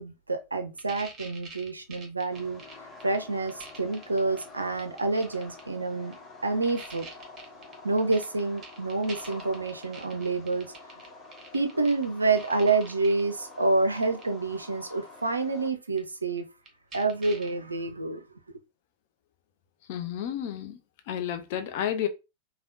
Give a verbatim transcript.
The exact nutritional value, freshness, chemicals, and allergens in a, any food. No guessing, no misinformation on labels. People with allergies or health conditions would finally feel safe everywhere they go. Hmm, I love that idea.